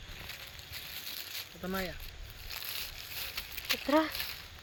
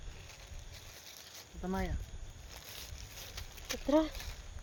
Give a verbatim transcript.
Tata Maya. Tatra.